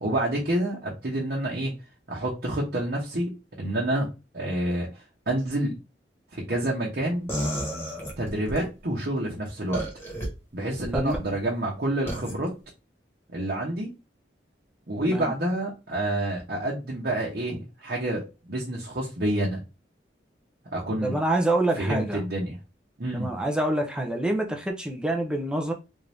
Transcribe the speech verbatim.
وبعد كده ابتدي ان انا ايه احط خطة لنفسي ان انا آه انزل في كذا مكان تدريبات وشغل في نفس الوقت، بحيث ان انا اقدر اجمع كل الخبرات اللي عندي، تمام. وبعدها آه اقدم بقى ايه حاجة بيزنس خاص بيا انا، طب انا اكون عايز اقول لك فهمت حاجة. الدنيا. تمام، امم عايز اقول لك حاجة، ليه ما تاخدش الجانب النظري